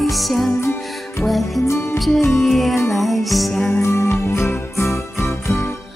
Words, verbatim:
想，闻着夜来香。